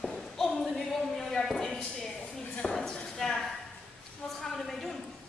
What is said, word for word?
om de nu een miljard te investeren of niet, dat is de vraag. Wat gaan we ermee doen?